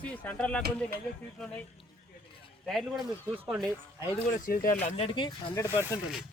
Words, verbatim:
Central lock ఉంది, ledger సీట్లు ఉన్నాయి, టైర్లు కూడా మీరు చూసుకోండి, ఐదు కూడా సీల్ టైర్లు హండ్రెడ్కి హండ్రెడ్ పర్సెంట్ ఉంది.